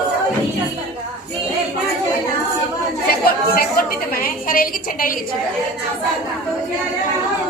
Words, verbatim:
సరే వెలిగించండి వెలిగించండి